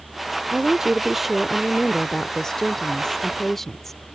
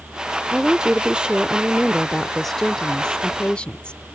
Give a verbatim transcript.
I want you to be sure and remember about this gentleness and patience.